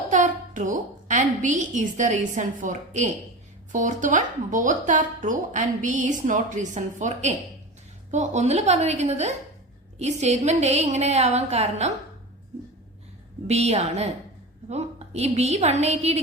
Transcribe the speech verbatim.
both are true and B is the reason for A. Fourth one, both are true and B is not reason for A. അപ്പോൾ ഒന്നിൽ പറഞ്ഞിരിക്കുന്നത് ഈ statement A ഇങ്ങനെയാവാൻ കാരണം B ആണ്. അപ്പം ഈ B one eighty